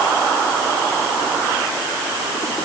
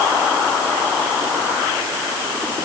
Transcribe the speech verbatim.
(no speech)